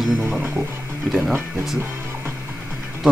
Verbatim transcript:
自分の女の子みたいなやつ